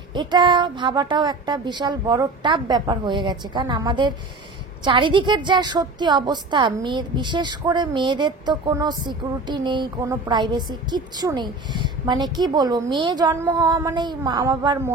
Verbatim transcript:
এটা ভাবাটাও একটা বিশাল বড় টাফ ব্যাপার হয়ে গেছে। কারণ আমাদের চারিদিকের যা সত্যি অবস্থা, মেয়ে বিশেষ করে মেয়েদের তো কোনো সিকিউরিটি নেই, কোনো প্রাইভেসি কিচ্ছু নেই। মানে কি বলবো, মেয়ে জন্ম হওয়া মানেই মা বাবার